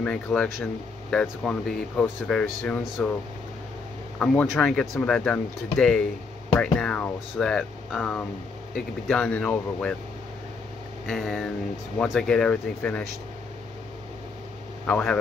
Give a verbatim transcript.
main collection that's going to be posted very soon, so I'm going to try and get some of that done today, right now, so that um, it can be done and over with. And once I get everything finished, I will have